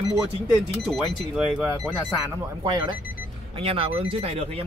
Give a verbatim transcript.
Em mua chính tên chính chủ anh chị người có nhà sàn lắm rồi, em quay vào đấy. Anh em nào ưng chiếc này được thì em